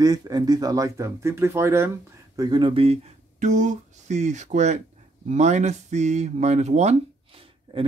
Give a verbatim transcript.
this and this are like terms. Simplify them. So it's going to be two c squared minus c minus one.